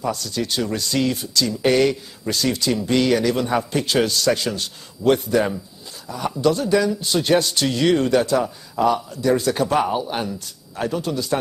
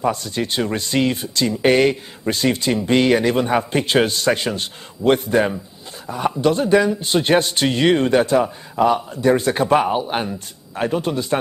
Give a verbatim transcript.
capacity to receive Team A, receive Team B, and even have pictures sections with them. Uh, does it then suggest to you that uh, uh, there is a cabal? And I don't understand